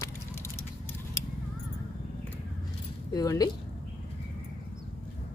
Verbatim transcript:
ఇదిగోండి